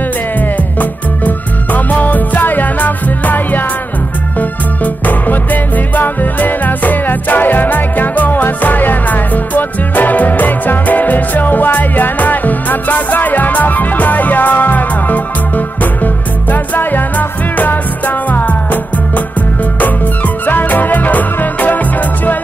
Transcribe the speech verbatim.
I'm on Zion, I'm the lion. But then the Babylon, I say that Zion, I can't go on Zion. I go to Revelation, really show why and I. And Zion, I'm the lion. Zion, I'm the Rastaman.